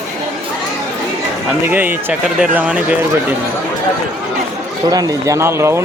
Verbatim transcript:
అందుకే ఈ చక్రతీర్థం అని పేరు పెట్టింది. చూడండి జనాలు రౌండ్